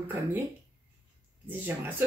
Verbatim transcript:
Comer, diz-me lá,